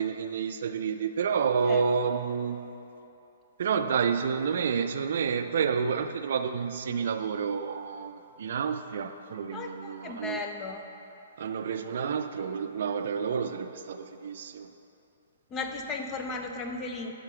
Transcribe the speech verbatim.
negli Stati Uniti, però... Eh. Però dai, secondo me, secondo me, poi avevo anche trovato un semilavoro in Austria, solo che... Ah, che hanno, bello! Hanno preso un altro, una ora di lavoro sarebbe stato fighissimo. Ma ti stai informando tramite link?